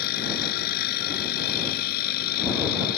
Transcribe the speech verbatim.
(no speech)